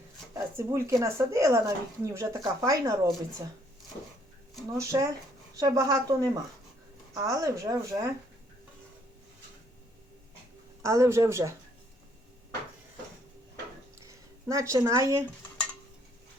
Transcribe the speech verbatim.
Цибульки насадила на вікні, вже така файна робиться. Ну, ще, ще багато нема. Але вже, вже. Але вже, вже. Починає